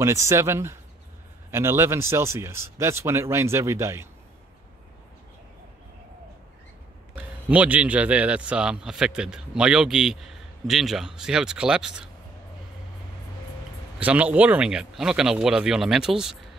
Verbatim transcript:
when it's seven and eleven Celsius. That's when it rains every day. More ginger there that's um, affected. Myogi ginger. See how it's collapsed? Because I'm not watering it. I'm not going to water the ornamentals.